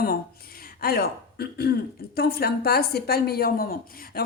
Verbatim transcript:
moment. Alors, t'enflamme pas, c'est pas le meilleur moment. Alors,